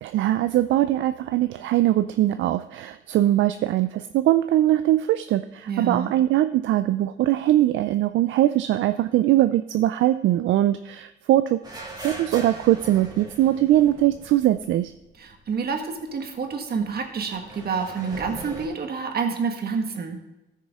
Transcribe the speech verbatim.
Klar, also bau dir einfach eine kleine Routine auf. Zum Beispiel einen festen Rundgang nach dem Frühstück. Aber auch Ja. ein Gartentagebuch oder Handyerinnerung helfen schon einfach, den Überblick zu behalten. Und Foto, Fotos oder kurze Notizen motivieren natürlich zusätzlich. Und wie läuft es mit den Fotos dann praktisch ab? Lieber von dem ganzen Beet oder einzelne Pflanzen?